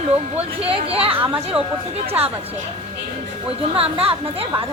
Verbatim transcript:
লোক বলছে যে আমাদের ওপর থেকে চাপ আছে, ওই জন্য আমরা আপনাদের বাধা